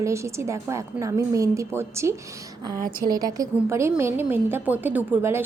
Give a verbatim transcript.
চলে এসেছি। দেখো এখন আমি মেহেন্দি পরছি। ছেলেটাকে ঘুম পাড়িয়ে মেনলি মেহেন্দিটা পরতে দুপুরবেলায়